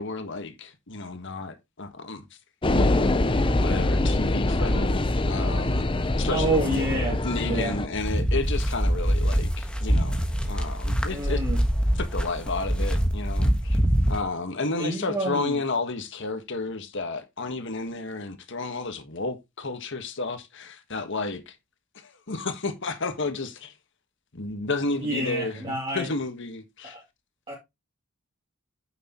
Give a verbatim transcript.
or like, you know, not um whatever T V friendly, um, especially oh, yeah. Negan, yeah. and it, it just kind of really like, you know, um, it, mm. it took the life out of it, you know. Um, and then they start throwing in all these characters that aren't even in there and throwing all this woke culture stuff that, like, I don't know, just doesn't need to yeah, be there nah, for the movie.